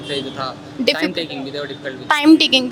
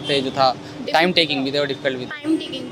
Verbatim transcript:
जो था time taking without difficult time taking